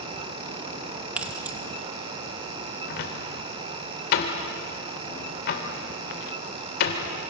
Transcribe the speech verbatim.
(no speech)